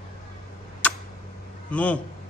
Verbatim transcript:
Ну.